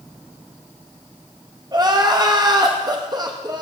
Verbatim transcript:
(no speech)